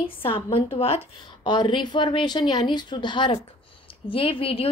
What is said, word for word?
सामंतवाद और रिफॉर्मेशन यानी सुधारक, ये वीडियो